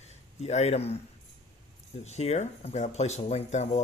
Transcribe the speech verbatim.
The item is here. I'm going to place a link down below.